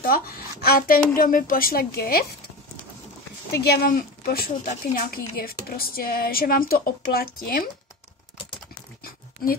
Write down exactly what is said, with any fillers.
to. A ten, kdo mi pošle gift, tak já vám pošlu taky nějaký gift, prostě, že vám to oplatím.